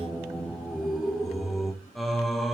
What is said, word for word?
Uh,